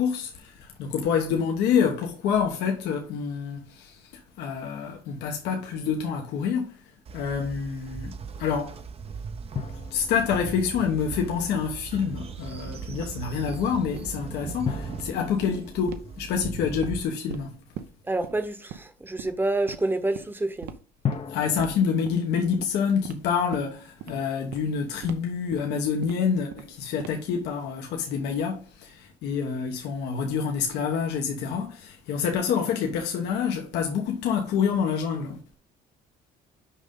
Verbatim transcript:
course. Donc on pourrait se demander pourquoi en fait on euh, on passe pas plus de temps à courir. Euh, alors, Stat à réflexion, elle me fait penser à un film, euh, je veux dire ça n'a rien à voir mais c'est intéressant, c'est Apocalypto. Je sais pas si tu as déjà vu ce film. Alors pas du tout, je sais pas, je connais pas du tout ce film. Ah, c'est un film de Mel Gibson qui parle euh, d'une tribu amazonienne qui se fait attaquer par, je crois que c'est des Mayas, et euh, ils se font réduire en esclavage, et cetera. Et on s'aperçoit en fait que les personnages passent beaucoup de temps à courir dans la jungle.